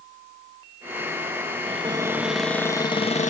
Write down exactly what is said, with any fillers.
(no speech)